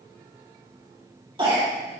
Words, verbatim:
(no speech)